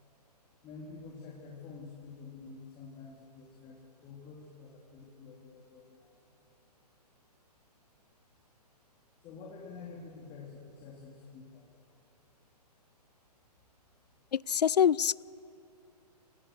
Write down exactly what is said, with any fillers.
When people check their phones frequently, it sometimes feels like focus or activity are being broken. So, what are the negative effects of excessive screen time? Excessive